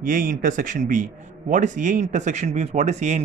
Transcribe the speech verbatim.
A intersection B. What is A intersection B? What is A